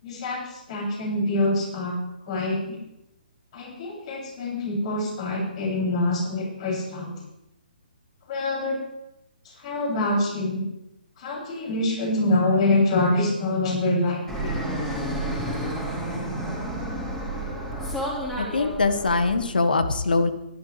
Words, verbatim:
Dissatisfaction builds up quietly. I think that's when people start getting lost with personality. Well, how about you? How do you usually know when a job is no longer right for you? I think the signs show up slowly